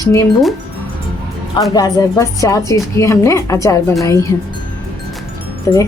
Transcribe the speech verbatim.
नींबू और गाजर, बस चार चीज़ की हमने अचार बनाई है। तो देख